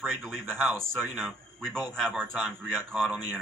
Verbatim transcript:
afraid to leave the house. So, you know, we both have our times we got caught on the internet.